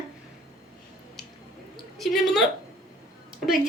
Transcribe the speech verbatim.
Şimdi bunu böyle